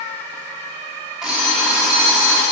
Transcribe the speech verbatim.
(no speech)